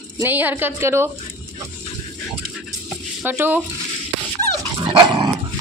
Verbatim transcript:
नई हरकत करो, हटो।